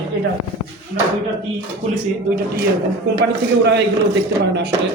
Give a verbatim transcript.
এটা আমরা দুইটা টি খুলেছি, দুইটা টি এরকম কোম্পানি থেকে ওরা এগুলো দেখতে পারে না আসলে।